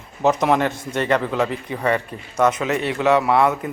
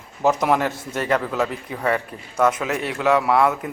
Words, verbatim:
বর্তমানের যে গাভীগুলা বিক্রি হয় আর কি। তো আসলে এইগুলা মা কিন্তু